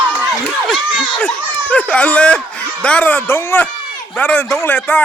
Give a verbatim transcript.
Anh lên, đó là đúng á, đó là đúng lệ ta.